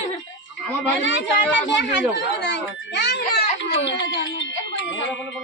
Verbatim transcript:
আমার ভাই